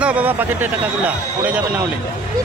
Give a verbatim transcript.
বাবা বাকেটের টাকাগুলা পড়ে যাবে না হলে।